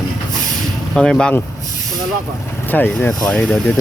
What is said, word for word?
ว่าไงบังคนละรอบอ่ะใช่เนี่ยถอยเดี๋ยวเดี๋ยว